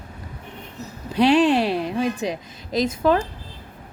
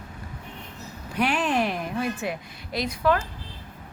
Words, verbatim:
হ্যাঁ হয়েছে। H for